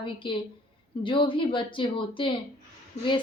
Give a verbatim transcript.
के जो भी बच्चे होते हैं वे